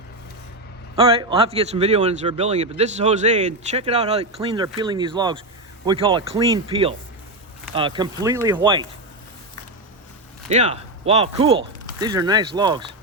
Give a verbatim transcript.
All right, I'll have to get some video when they're building it, but this is Jose, and check it out how clean they're peeling these logs. We call a clean peel, uh, completely white. Yeah, wow, cool. These are nice logs.